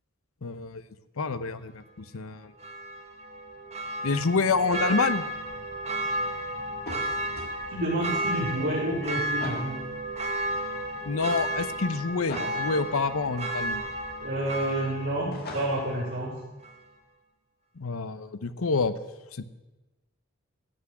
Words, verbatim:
Euh, il joue pas à la Bayer Leverkusen. Il jouait en Allemagne? Tu demandes s'il jouait ou bien s'il joue. Non, est-ce qu'il jouait, jouait auparavant en Allemagne? Euh, non, pas à ma connaissance. Euh, du coup, euh, c'est